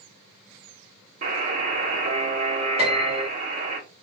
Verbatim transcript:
(no speech)